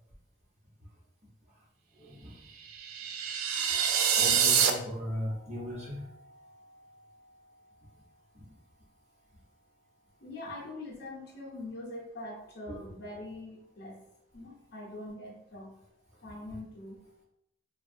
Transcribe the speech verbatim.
Always for uh, new music. Yeah, I do listen to music, but uh, very less. You know, I don't get uh, time into